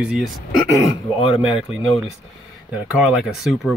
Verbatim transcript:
enthusiast will automatically notice that a car like a Supra